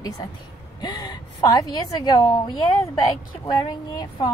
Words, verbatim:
This I think five years ago. Yes, but I keep wearing it from